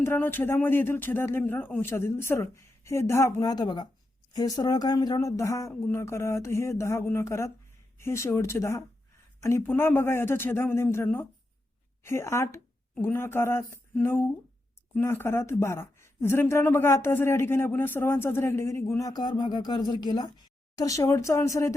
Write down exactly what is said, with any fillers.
मित्रांनो छेदामध्ये येतील छेदातले मित्रांनो अंशातील सरळ हे दहा पुन्हा आता बघा हे सरळ काय मित्रांनो दहा गुणाकारात हे दहा गुणाकारात हे शेवटचे दहा आणि पुन्हा बघा याच्या छेदामध्ये मित्रांनो हे आठ गुणाकारात नऊ गुणाकारात बारा। जर मित्रांनो बघा आता जर या ठिकाणी आपण सर्वांचा जर या ठिकाणी गुणाकार भागाकार जर केला तर शेवटचा आन्सर येते